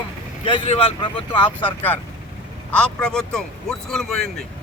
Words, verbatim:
కేజ్రీవాల్ ప్రభుత్వం ఆప్ సర్కార్, ఆప్ ప్రభుత్వం ఊడ్చుకొని పోయింది.